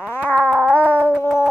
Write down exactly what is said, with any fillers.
(no speech)